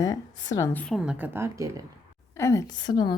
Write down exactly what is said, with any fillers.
Sıranın sonuna kadar gelelim. Evet, sıranın